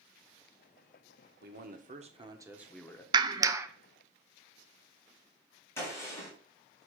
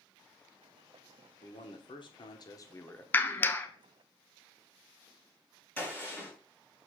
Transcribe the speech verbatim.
We won the first contest. We were at